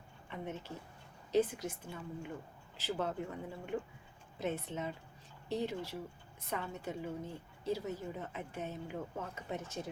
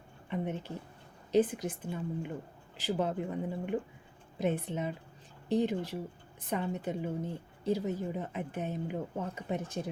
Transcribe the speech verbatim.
అందరికీ యేసుక్రీస్తు నామములో శుభాభివందనములు. Praise lord. ఈరోజు సామెతల్లోని ఇరవై ఏడో అధ్యాయంలో వాక్య పరిచర్య